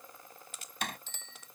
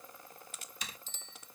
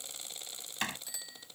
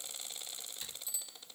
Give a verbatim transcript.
(no speech)